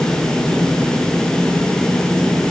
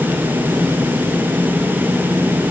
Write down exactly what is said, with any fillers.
(no speech)